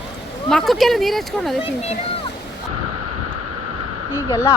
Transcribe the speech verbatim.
ಮಕ್ಕಕ್ಕೆಲ್ಲ ನೀರು ಹಚ್ಕೊಂಡು ಅದೇ ತಿಂತೀನಿ. ಈಗೆಲ್ಲ